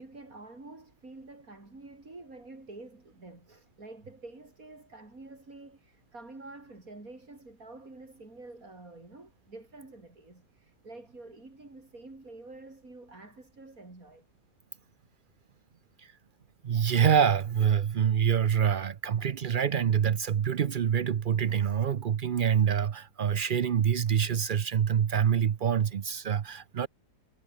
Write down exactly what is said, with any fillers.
You can almost feel the continuity when you taste them. Like the taste is continuously coming on for generations without even a single, uh, you know, difference in the taste. Like you're eating the same flavors your ancestors enjoyed. Yeah, uh, you're uh, completely right, and that's a beautiful way to put it. You know, cooking and uh, uh, sharing these dishes strengthen family bonds. It's uh, not